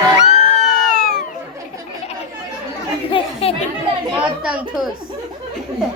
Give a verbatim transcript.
మొత్తం చూస్